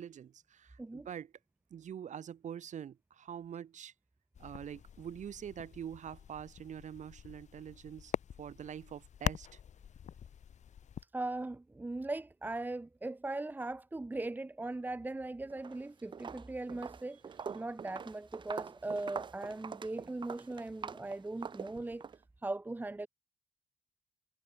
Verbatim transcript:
intelligence. Mhm. But you as a person, how much, uh, like, would you say that you have passed in your emotional intelligence for the life of test? Uh, mm, like I, if I'll have to grade it on that, then I guess I believe fifty-fifty. I must say, not that much because uh, I'm way too emotional. I'm I don't know like how to handle